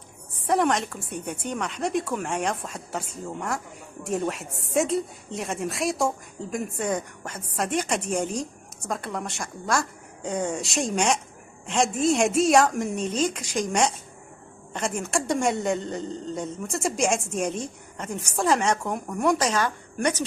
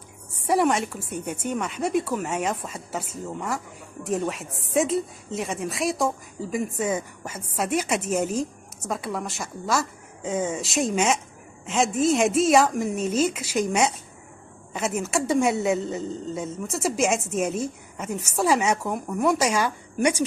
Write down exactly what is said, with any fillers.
السلام عليكم سيداتي، مرحبا بكم معايا في واحد الدرس اليوم ديال واحد السدل اللي غادي نخيطو البنت واحد الصديقه ديالي تبارك الله ما شاء الله. آه شيماء، هذه هديه مني ليك شيماء، غادي نقدمها للمتتبعات ديالي، غادي نفصلها معاكم ونمونطيها. ما